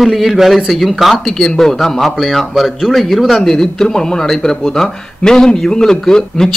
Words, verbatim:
டெல்லியில் வேலை செய்யும் கார்த்திக் என்பவர் தான் மாப்பிள்ளையா. வர ஜூலை இருபதாம் தேதி திருமணமும் நடைபெற போதுதான். மேலும் இவங்களுக்கு